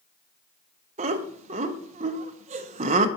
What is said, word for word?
(no speech)